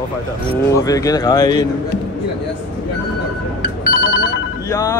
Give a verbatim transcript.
Oh, wir gehen rein. Ja.